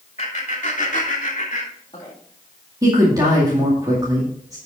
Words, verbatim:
He could dive more quickly,